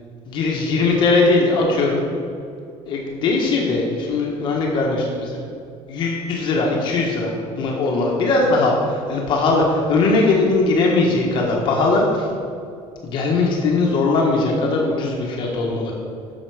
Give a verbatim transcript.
Giriş yirmi T L değil atıyorum. E, değişir de. Şimdi örnek vermek istiyorum mesela. yüz lira, iki yüz lira mı olmalı? Biraz daha yani pahalı. Önüne gelenin giremeyeceği kadar pahalı. Gelmek istediğin zorlanmayacak kadar ucuz bir fiyat olmalı.